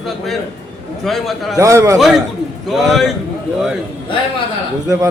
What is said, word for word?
জয় মাতা জয় মাতা জয় গুরু জয় গুরু জয় জয় মাতা বুঝতে